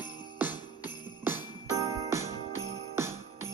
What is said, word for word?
(no speech)